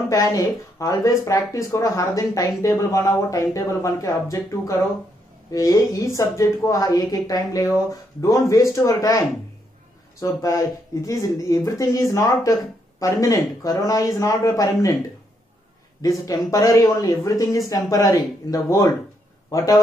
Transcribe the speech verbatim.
Panic, always practice करो, हर दिन time table बनाओ, टाइम टेबल बन के ऑब्जेक्टिव करो, ये इस सब्जेक्ट को एक एक टाइम ले, don't waste your time. So it is everything is not permanent, corona is not permanent, it is temporary only, everything is temporary in the world, whatever